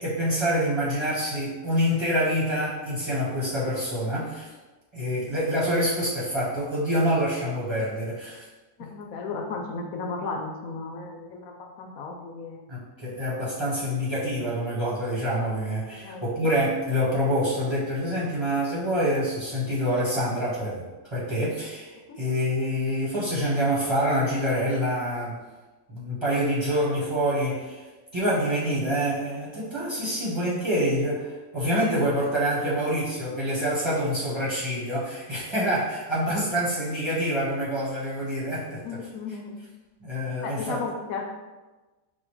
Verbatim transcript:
e pensare di immaginarsi un'intera vita insieme a questa persona. E la sua risposta è fatta: oddio no, lasciamo perdere. Eh, vabbè, allora qua non c'è neanche da parlare, insomma, eh, sembra abbastanza ovvio che... che è abbastanza indicativa come cosa, diciamo, che... eh. Oppure le ho proposto, ho detto, senti, ma se vuoi, adesso ho sentito Alessandra, cioè, cioè te, e forse ci andiamo a fare una gitarella un paio di giorni fuori, ti va di venire? Eh? Ho detto, ah sì sì, volentieri. Ovviamente puoi portare anche Maurizio, che gli si è alzato un sopracciglio, era abbastanza indicativa come cosa, devo dire. Eh, diciamo che